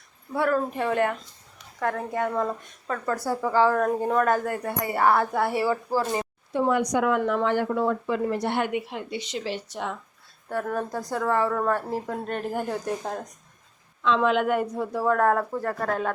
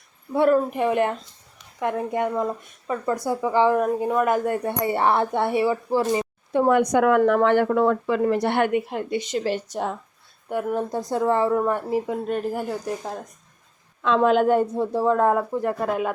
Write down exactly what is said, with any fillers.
भरून ठेवल्या, कारण की आम्हाला पटपट स्वयंपाकावर आणखीन वडायला जायचं आहे. आज आहे वटपौर्णिमा. तुम्हाला सर्वांना माझ्याकडून वटपौर्णिमेच्या हार्दिक हार्दिक शुभेच्छा. तर नंतर सर्व आवरून मा मी पण रेडी झाले होते, कारण आम्हाला जायचं होतं वडाला पूजा करायला.